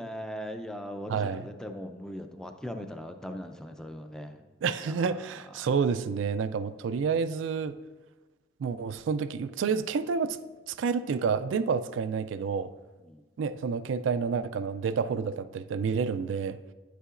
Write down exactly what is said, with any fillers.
えー、いや、私は絶対もう無理だと、もう諦めたらダメなんですよね、そういうのね。そうですね。なんかもうとりあえず、もうその時、とりあえず携帯はつ使えるっていうか、電波は使えないけど、ね、その携帯の中のデータフォルダだったりって見れるんで、